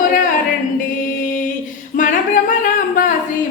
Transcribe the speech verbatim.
రండి మన భ్రమరాంబ శ్రీ